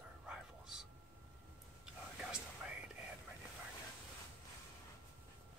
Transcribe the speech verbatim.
rifles, uh, custom made and manufactured.